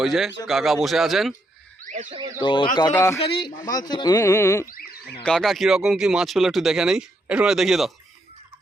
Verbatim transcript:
ওই যে কাকা বসে আছেন, তো কাকা হুম হুম কাকা কিরকম কি মাছ পেলো একটু দেখে নেই, একটু দেখিয়ে দাও।